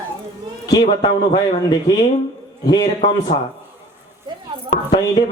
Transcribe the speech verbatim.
के बताउनु भयो भनेदेखि हेर कम छ तैले